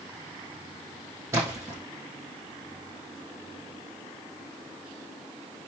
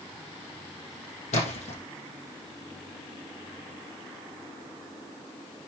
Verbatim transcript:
(no speech)